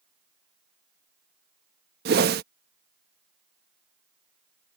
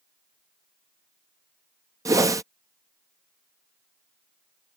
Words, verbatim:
(no speech)